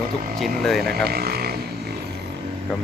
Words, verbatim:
ทุกชิ้นเลยนะครับ